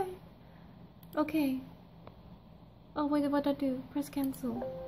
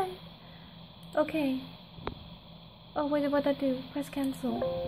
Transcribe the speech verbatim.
Okay. Oh wait, what did I do? Press cancel.